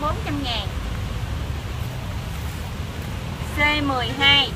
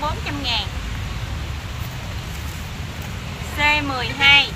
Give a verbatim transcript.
bốn trăm ngàn. C mười hai